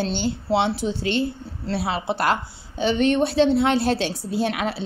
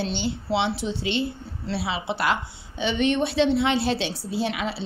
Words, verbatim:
واحد اثنين ثلاثة بهاي القطعة بوحدة من هاي الهيدنجز اللي هي